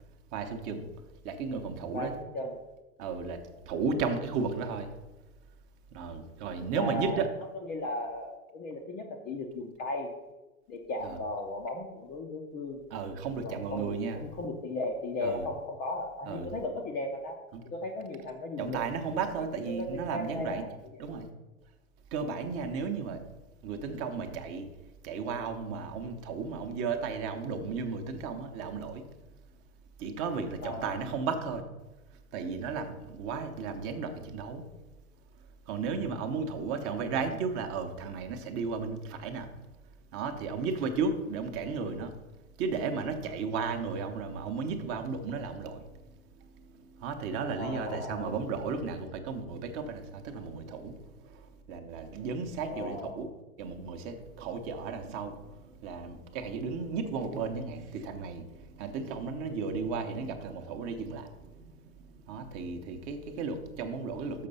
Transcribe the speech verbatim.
vai xuống chân là cái người phòng thủ đó, ừ, là thủ trong cái khu vực đó thôi. Rồi, rồi nếu mà nhích đó, có nghĩa là có nghĩa là thứ nhất là chỉ được dùng tay để chạm ừ. vào bóng đối đối phương, ừ, không được chạm vào người nha, không được tỉ đè, tỉ đè ừ. không không có. Ừ. Tôi thấy vẫn có tỉ đè mà đó, ừ. tôi thấy có nhiều thằng có nhiều trọng tài nó không bắt thôi, tại vì nó làm gián đoạn, đúng rồi. Cơ bản nha, nếu như mà người tấn công mà chạy chạy qua ông mà ông thủ mà ông giơ tay ra ông đụng như người tấn công á là ông lỗi. Chỉ có việc là trọng tài nó không bắt thôi, tại vì nó làm quá làm gián đoạn trận đấu. Còn nếu như mà ông muốn thủ á thì ông phải đoán trước là ờ thằng này nó sẽ đi qua bên phải nè, đó thì ông nhích qua trước để ông cản người nó, chứ để mà nó chạy qua người ông rồi mà ông mới nhích qua ông đụng nó là ông lỗi. Đó thì đó là lý do tại sao mà bóng rổ lúc nào cũng phải có một người backup ở đằng sau, tức là một người thủ là là dấn sát vào để thủ, và một người sẽ hỗ trợ ở đằng sau là chắc hạn như đứng nhích qua một bên chẳng hạn, thì thằng này thằng tấn công nó nó vừa đi qua thì nó gặp thằng một thủ để dừng lại. Đó thì thì cái cái cái luật trong bóng rổ, cái luật